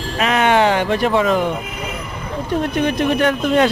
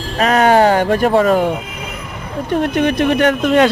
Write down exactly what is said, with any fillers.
হ্যাঁ বসে পড়ো। তুমি